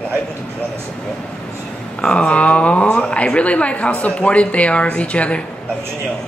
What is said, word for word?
Aww, I really like how supportive they are of each other.